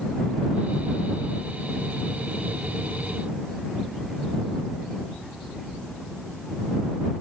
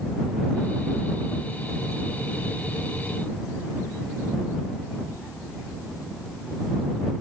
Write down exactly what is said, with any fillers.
(no speech)